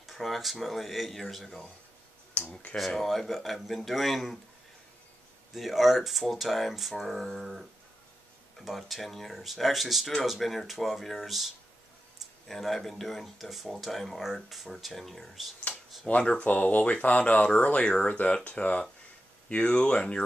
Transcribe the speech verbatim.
approximately eight years ago. Okay. So I've, I've been doing the art full-time for about ten years. Actually, the studio's been here twelve years, and I've been doing the full-time art for ten years. So. Wonderful. Well, we found out earlier that uh, you and your